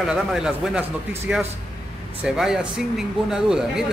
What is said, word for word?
La dama de las buenas noticias se vaya sin ninguna duda. Mire.